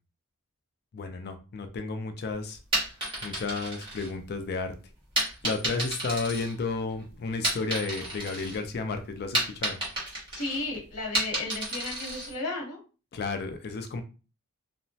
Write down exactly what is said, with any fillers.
Bueno, no, no tengo muchas, muchas preguntas de arte. La otra vez estaba viendo una historia de, de Gabriel García Márquez, ¿lo has escuchado? Sí, la de el de Cien años de soledad, ¿no? Claro, eso es como